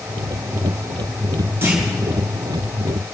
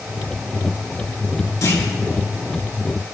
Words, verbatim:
(no speech)